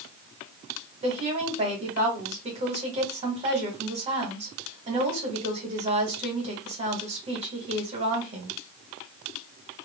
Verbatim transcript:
The hearing baby babbles because he gets some pleasure from the sounds, and also because he desires to imitate the sounds of speech he hears around him.